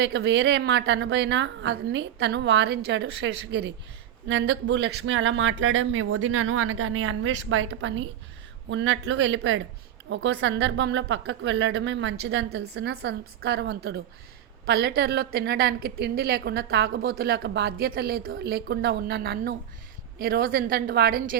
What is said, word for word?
ఇక వేరే మాట అనబోయినా అని తను వారించాడు శేషగిరి. ఎందుకు భూలక్ష్మి అలా మాట్లాడాం మీ వదినను అనగానే అన్వేష్ బయట పని ఉన్నట్లు వెళ్ళిపోయాడు. ఒక్కో సందర్భంలో పక్కకు వెళ్ళడమే మంచిదని తెలిసిన సంస్కారవంతుడు. పల్లెటూరులో తినడానికి తిండి లేకుండా తాగుబోతులాక బాధ్యత లేదో లేకుండా ఉన్న నన్ను ఈరోజు ఇంతటి వాడిని